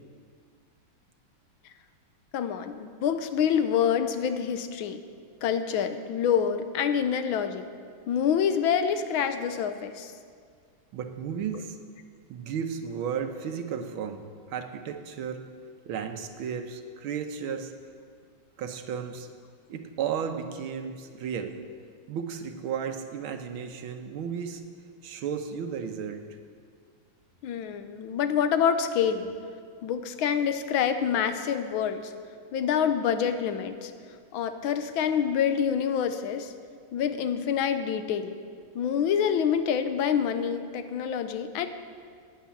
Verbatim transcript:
Come on, books build words with history, culture, lore, and inner logic. Movies barely scratch the surface. But movies gives world physical form, architecture, landscapes, creatures, customs. It all becomes real. Books requires imagination. Movies shows you the result. Hmm. But what about scale? Books can describe massive worlds without budget limits. Authors can build universes with infinite detail. Movies are limited by money, technology, and